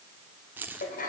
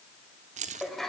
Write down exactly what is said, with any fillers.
(no speech)